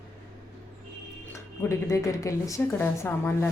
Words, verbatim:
గుడికి దగ్గరికి వెళ్ళేసి అక్కడ సామాన్లు